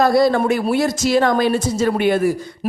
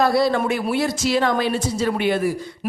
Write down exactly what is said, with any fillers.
நம்முடைய முயற்சியை நாம என்ன செஞ்சிட முடியாது.